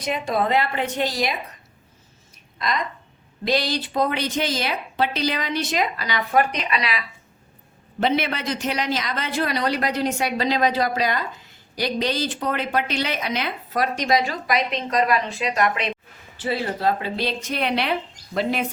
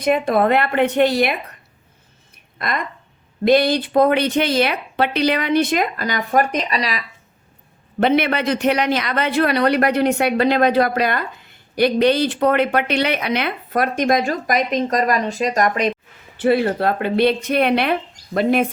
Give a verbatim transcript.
છે તો હવે આપણે છે એક આ બે ઇંચ પહોળી છે એક પટ્ટી લેવાની છે અને આ ફરતી અને બંને બાજુ થેલાની આ બાજુ અને ઓલી બાજુની સાઈડ બંને બાજુ આપણે આ એક બે ઇંચ પહોળી પટ્ટી લઈ અને ફરતી બાજુ પાઇપિંગ કરવાનું છે. તો આપણે જોઈ લો તો આપણે બેગ છે એને બંને